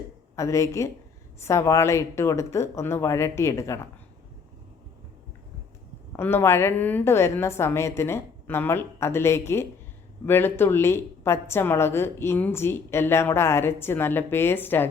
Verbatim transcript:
അതിലേക്ക് സവാള ഇട്ട് കൊടുത്ത് ഒന്ന് വഴട്ടിയെടുക്കണം. ഒന്ന് വഴണ്ട് വരുന്ന സമയത്തിന് നമ്മൾ അതിലേക്ക് വെളുത്തുള്ളി, പച്ചമുളക്, ഇഞ്ചി എല്ലാം കൂടെ അരച്ച് നല്ല പേസ്റ്റാക്കി